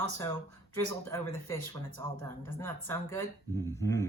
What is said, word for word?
Also drizzled over the fish when it's all done. Doesn't that sound good? Mm-hmm.